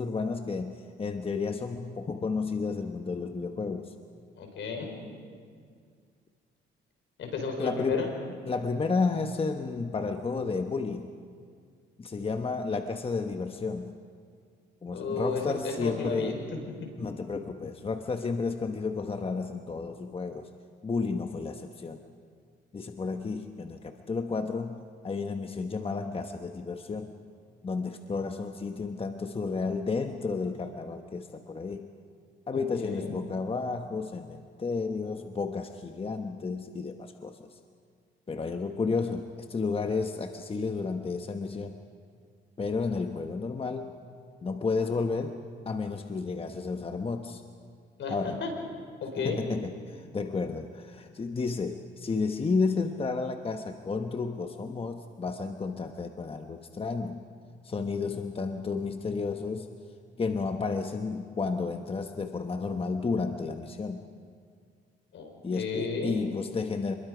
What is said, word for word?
urbanas que en teoría son poco conocidas del mundo de los videojuegos. Ok. Empecemos con la, la primera. La primera es en, para el juego de Bully. Se llama La Casa de Diversión. Como uh, Rockstar es, es siempre... No te preocupes. Rockstar siempre ha escondido cosas raras en todos sus juegos. Bully no fue la excepción. Dice por aquí que en el capítulo cuatro hay una misión llamada Casa de Diversión, donde exploras un sitio un tanto surreal dentro del carnaval que está por ahí. Habitaciones boca abajo, cementerios, bocas gigantes y demás cosas. Pero hay algo curioso, este lugar es accesible durante esa misión, pero en el juego normal no puedes volver a menos que llegases a usar mods. Ahora, okay. De acuerdo. Dice, si decides entrar a la casa con trucos o mods, vas a encontrarte con algo extraño. Sonidos un tanto misteriosos que no aparecen cuando entras de forma normal durante la misión. Y, es que, y pues te genera